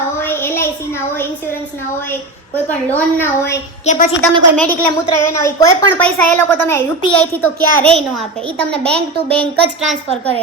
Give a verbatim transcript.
હોય, એલઆઈસીના હોય, ઇન્સ્યોરન્સના હોય, કોઈ પણ લોનના હોય કે પછી તમે કોઈ મેડિક્લેમ ઉતરાવ્યો હોય, કોઈ પણ પૈસા એ લોકો તમે યુપીઆઈથી તો ક્યારેય ન આપે. એ તમને બેંક ટુ બેંક જ ટ્રાન્સફર કરે.